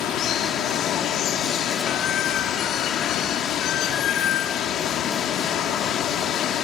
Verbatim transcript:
(no speech)